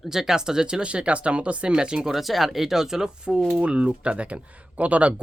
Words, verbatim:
যে কাজটা যে ছিল সেই কাজটার মতো সেম ম্যাচিং করেছে। আর এইটা হচ্ছিল ফুল লুকটা, দেখেন কতটা